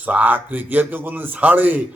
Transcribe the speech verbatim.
চাকরি কি আর কেউ কোনদিন ছাড়ে?